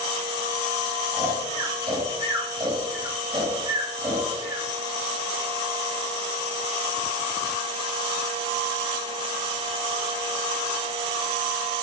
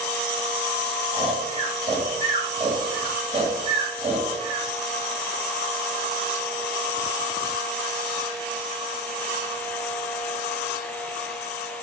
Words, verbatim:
(no speech)